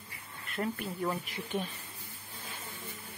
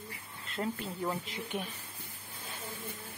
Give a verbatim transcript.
шампиньончики.